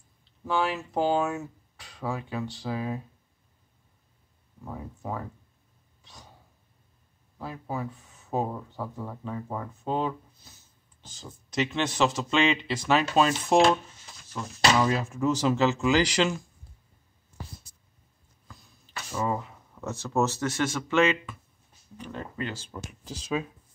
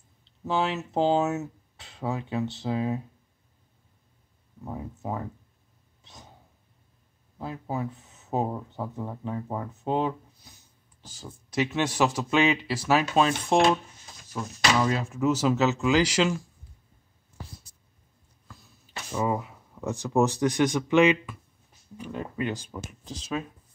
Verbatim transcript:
nine point, I can say nine point nine point four, something like nine point four. So thickness of the plate is nine point four. So now we have to do some calculation. So let's suppose this is a plate. Let me just put it this way.